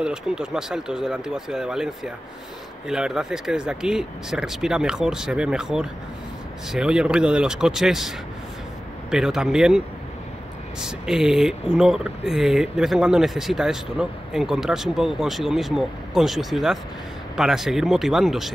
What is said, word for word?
de los puntos más altos de la antigua ciudad de Valencia, y la verdad es que desde aquí se respira mejor, se ve mejor, se oye el ruido de los coches, pero también eh, uno eh, de vez en cuando necesita esto, ¿no? Encontrarse un poco consigo mismo, con su ciudad, para seguir motivándose.